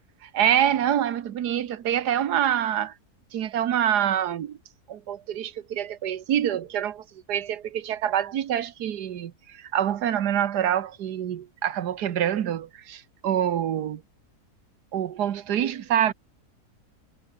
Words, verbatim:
É, não, é muito bonito. Tem até uma. Tinha até uma. Um ponto turístico que eu queria ter conhecido, que eu não consegui conhecer porque tinha acabado de ter, acho que, algum fenômeno natural que acabou quebrando o, o ponto turístico, sabe?